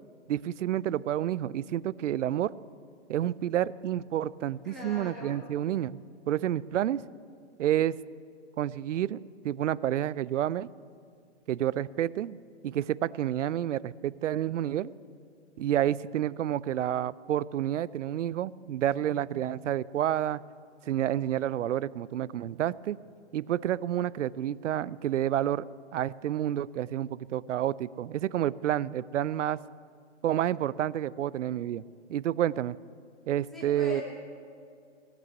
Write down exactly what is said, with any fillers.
difícilmente lo puede dar un hijo. Y siento que el amor es un pilar importantísimo en la crianza de un niño. Por eso en mis planes es conseguir tipo una pareja que yo ame, que yo respete y que sepa que me ame y me respete al mismo nivel. Y ahí sí tener como que la oportunidad de tener un hijo, darle la crianza adecuada, enseñar, enseñarle los valores como tú me comentaste, y poder crear como una criaturita que le dé valor a este mundo que a veces es un poquito caótico. Ese es como el plan, el plan más, como más importante que puedo tener en mi vida. Y tú cuéntame, este,